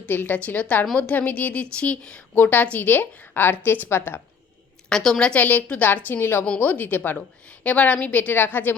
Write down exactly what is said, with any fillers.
তেলটা ছিল তার মধ্যে আমি দিয়ে দিচ্ছি গোটা জিরে আর তেজপাতা, আর তোমরা চাইলে একটু দারচিনি লবঙ্গও দিতে পারো। এবার আমি বেটে রাখা যে